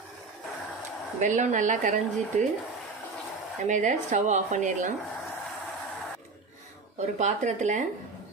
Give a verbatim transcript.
வெல்லம் நல்லா கரைஞ்சிட்டு நம்ம இதை ஸ்டவ் ஆஃப் பண்ணிடலாம். ஒரு பாத்திரத்தில்